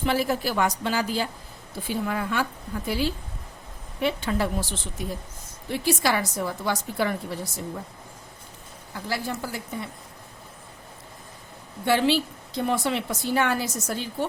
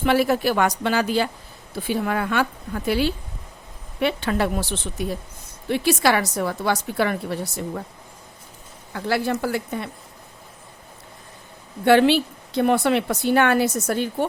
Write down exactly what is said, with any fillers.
मले करके वाष्प बना दिया, तो फिर हमारा हाथ हथेली पे ठंडक महसूस होती है। तो ये किस कारण से हुआ? तो वाष्पीकरण की वजह से हुआ। अगला एग्जाम्पल देखते हैं। गर्मी के मौसम में पसीना आने से शरीर को